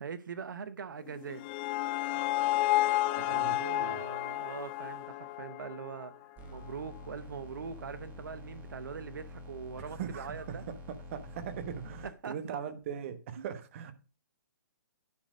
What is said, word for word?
قالت لي بقى هرجع اجازات. اه فاهم، ده حرفيا بقى اللي هو مبروك والف مبروك. عارف انت بقى الميم بتاع الواد اللي بيضحك ووراه ماسك بيعيط ده؟ طب انت عملت ايه؟